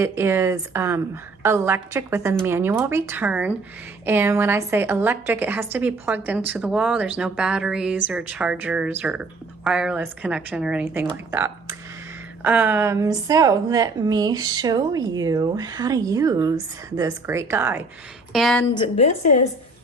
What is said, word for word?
It is um, electric with a manual return. And when I say electric, it has to be plugged into the wall. There's no batteries or chargers or wireless connection or anything like that. Um, so let me show you how to use this great guy. And this is